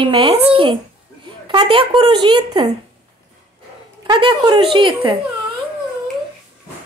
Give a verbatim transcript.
Mask? Cadê a corujita? Cadê a corujita?